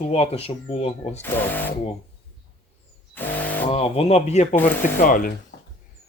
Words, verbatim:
налаштувати, щоб було ось так. О. А, вона б'є по вертикалі.